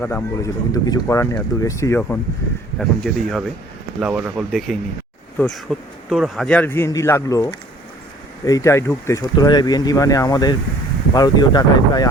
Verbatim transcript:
দাম বলেছিল, কিন্তু কিছু করার নেই, আর দূর এসেছি যখন এখন যেতেই হবে। লাভ ওয়াটারফল দেখেই নি। তো সত্তর হাজার ভিএনডি লাগলো এইটাই ঢুকতে। সত্তর হাজার ভিএনডি মানে আমাদের ভারতীয় টাকায় প্রায়